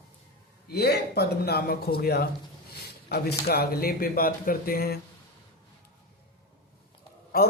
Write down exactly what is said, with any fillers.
ये पद्मनामक हो गया। अब इसका अगले पे बात करते हैं।